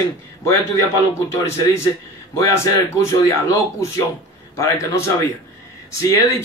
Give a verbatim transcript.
voy a estudiar para locutor y se dice, voy a hacer el curso de alocución, para el que no sabía. Si he dicho